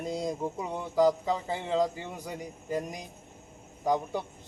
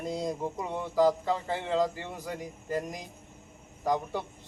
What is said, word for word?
आणि गोकुळ भाऊ तात्काळ काही वेळात येऊन सनी त्यांनी ताबडतोब